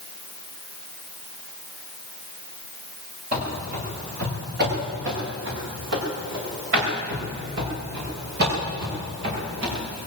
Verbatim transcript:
(no speech)